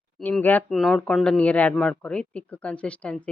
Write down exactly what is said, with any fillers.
ನಿಮ್ಗೆ ಯಾಕೆ ನೋಡ್ಕೊಂಡು ನೀರು ಆ್ಯಡ್ ಮಾಡ್ಕೊರಿ. ತಿಕ್ ಕನ್ಸಿಸ್ಟೆನ್ಸಿ